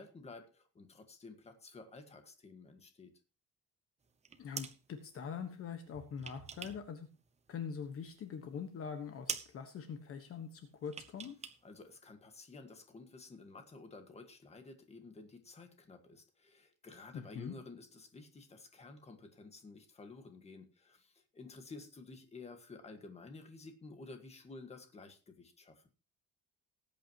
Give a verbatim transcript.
erhalten bleibt und trotzdem Platz für Alltagsthemen entsteht. Ja, gibt es da dann vielleicht auch Nachteile? Also können so wichtige Grundlagen aus klassischen Fächern zu kurz kommen? Also es kann passieren, dass Grundwissen in Mathe oder Deutsch leidet, eben wenn die Zeit knapp ist. Gerade bei Mhm. Jüngeren ist es wichtig, dass Kernkompetenzen nicht verloren gehen. Interessierst du dich eher für allgemeine Risiken oder wie Schulen das Gleichgewicht schaffen?